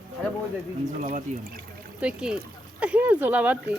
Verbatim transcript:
তুই কি জোলাবাতি